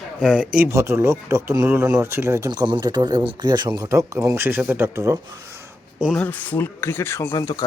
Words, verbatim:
এই ভদ্রলোক ডক্টর নুরুল আনোয়ার ছিলেন একজন কমেন্টেটর এবং ক্রীড়া সংগঠক এবং সেই সাথে ডাক্তারও। ওনার ফুল ক্রিকেট সংক্রান্ত